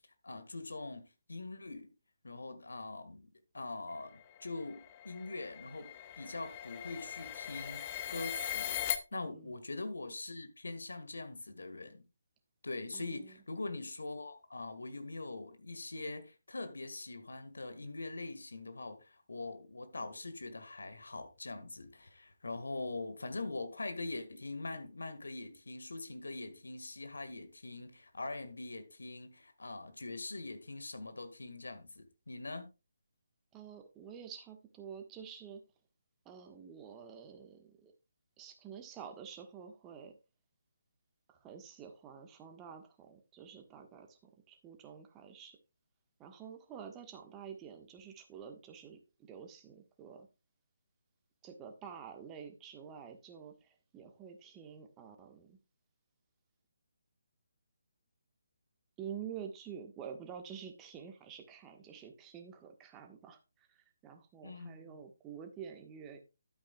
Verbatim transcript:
啊、注重音律，然后啊啊、呃呃、就音乐，然后比较不会去听歌词。那我觉得我是偏向这样子的人。对，所以如果你说啊、呃，我有没有一些特别喜欢的音乐类型的话，我我倒是觉得还好这样子。然后反正我快歌也听，慢慢歌也听，抒情歌也听，嘻哈也听，R and B 也听，啊、呃爵士也听，什么都听这样子。你呢？呃，我也差不多，就是呃，我可能小的时候会很喜欢方大同，就是大概从初中开始，然后后来再长大一点，就是除了就是流行歌这个大类之外，就也会听嗯音乐剧，我也不知道这是听还是看，就是听和看吧。然后还嗯有古典乐，